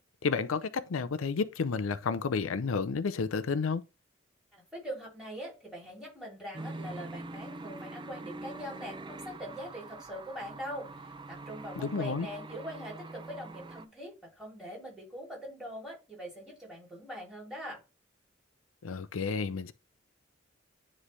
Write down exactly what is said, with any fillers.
Thì bạn có cái cách nào có thể giúp cho mình là không có bị ảnh hưởng đến cái sự tự tin hông? À, với trường hợp này á, thì bạn hãy nhắc mình rằng á, là lời bàn tán thường phản ánh quan điểm cá nhân nè, không xác định giá trị thật sự của bạn đâu. Tập trung vào công Đúng việc rồi. nè, giữ quan hệ tích cực với đồng nghiệp thân thiết và không để mình bị cuốn vào tin đồn á, như vậy sẽ giúp cho bạn vững vàng hơn đó. Ô kê, mình s